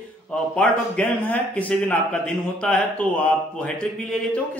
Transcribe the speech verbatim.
Part of game है। किसी दिन आपका दिन होता है तो आप हैट्रिक भी ले लेते हो,